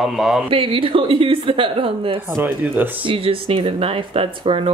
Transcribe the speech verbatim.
Mom, Mom. Baby, don't use that on this. How do I do this? You just need a knife. That's for a